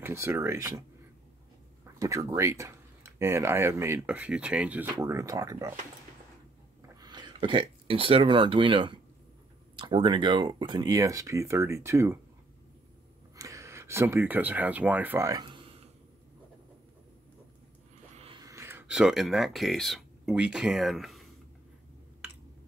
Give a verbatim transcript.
consideration, which are great. And I have made a few changes that we're going to talk about. Okay, instead of an Arduino, we're going to go with an E S P thirty-two, simply because it has Wi-Fi. So in that case, we can